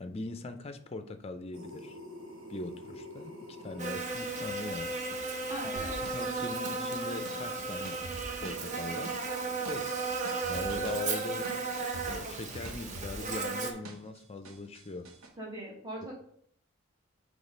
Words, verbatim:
Yani bir insan kaç portakal yiyebilir bir oturuşta? İki tane yersin, üç tane yersin. Herkesin içinde kaç tane portakal var? Çok. Yani orada aldığın şeker miktarı bir anda inanılmaz fazlalaşıyor. Tabii. Portakal